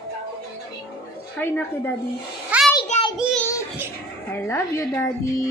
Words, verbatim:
Hi na kay Daddy. Hi, Daddy. I love you, Daddy.